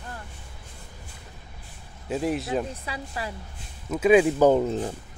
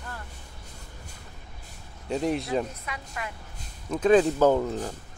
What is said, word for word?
Oh. The reason. Incredible.